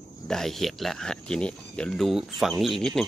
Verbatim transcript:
ได้เห็ดแล้วฮะทีนี้เดี๋ยวดูฝั่งนี้อีกนิดนึง